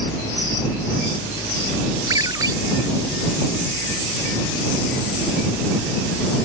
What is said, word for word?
(no speech)